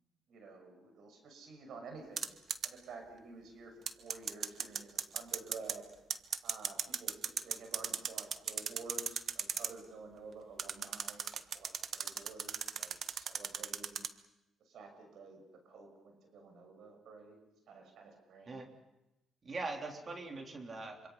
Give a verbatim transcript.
you know, they'll proceed on anything. And the fact that he was here for four years during his undergrad, uh, people, they have already bought billboards, like other Villanova alumni, bought billboards, like celebrating the fact that the, the Pope went to Villanova, right? It's kind of, kind of great. Yeah, that's funny you mentioned that.